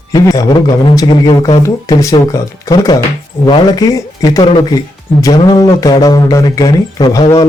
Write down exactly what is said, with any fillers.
ఇవి ఎవరు గమనించగలిగేవి కాదు, తెలిసేవి కాదు. కనుక వాళ్ళకి ఇతరులకి జననంలో తేడా ఉండడానికి గాని, ప్రభావాలు